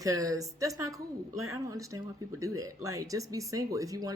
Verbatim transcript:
because that's not cool. Like, I don't understand why people do that. Like, just be single if you want